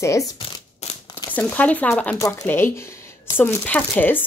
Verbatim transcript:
some cauliflower and broccoli, some peppers,